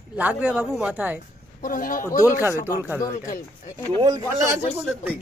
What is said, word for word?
লাগবে বাবু মাথায়, দোল খাবে দোল খাবে দোল